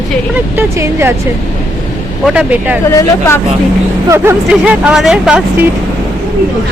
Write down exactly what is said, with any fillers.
অনেকটা চেঞ্জ আছে, ওটা বেটার। চলে এলো পার্ক স্ট্রিট, প্রথম স্টেশন আমাদের পার্ক স্ট্রিট।